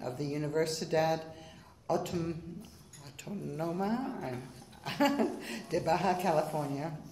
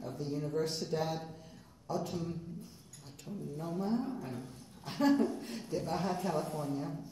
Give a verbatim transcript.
of the Universidad Autom Autónoma de Baja California